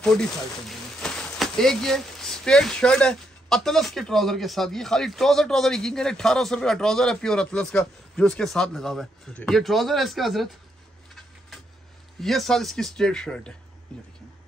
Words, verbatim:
Forty five. एक ये straight shirt है अतलस के ट्राउजर के साथ, ये खाली ट्राउजर ट्राउजर यकीन करें अठारह सौ रुपये का ट्राउजर है प्योर अतलस का जो इसके साथ लगा हुआ है। ये ट्राउजर है इसका हजरत, ये साथ इसकी स्ट्रेट शर्ट है।